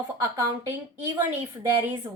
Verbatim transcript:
of accounting even if there is